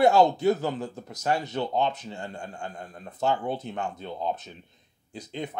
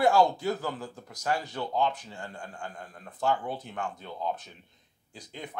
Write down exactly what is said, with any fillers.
I'll give them the, the percentage deal option and, and, and, and the flat royalty amount deal option is if